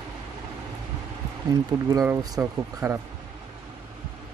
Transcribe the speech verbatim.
ইনপুটগুলোর অবস্থা খুব খারাপ।